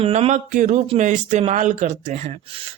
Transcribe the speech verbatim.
नमक के रूप में इस्तेमाल करते हैं।